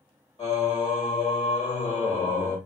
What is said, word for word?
Uh,